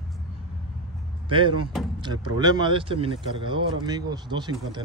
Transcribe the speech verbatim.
Pero el problema de este mini cargador, amigos, doscientos cincuenta y nueve